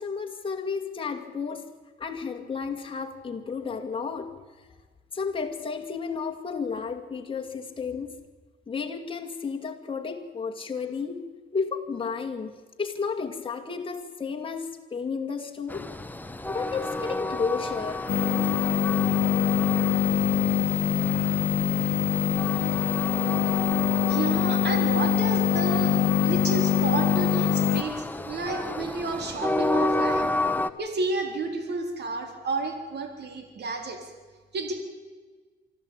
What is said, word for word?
Customer service chatbots and helplines have improved a lot. Some websites even offer live video assistance where you can see the product virtually before buying. It's not exactly the same as being in the store, but it's getting closer. Yeah, and what is the richest part in experience? Like when you are shopping offline, you see a beautiful scarf or a quirky gadgets. You